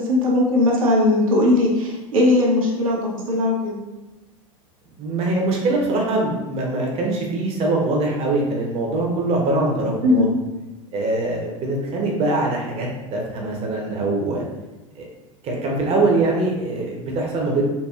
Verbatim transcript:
بس أنت ممكن مثلًا تقول لي إيه هي المشكلة وتفاصيلها وكده؟ ما هي المشكلة بصراحة ما ما كانش في سبب واضح أوي، كان الموضوع كلّه عبارة عن تراكمات. اهم. آآ بنتخانق بقى على حاجات تافهة مثلًا أو آآ ك كان في الأول يعني آآ بتحصل ما بين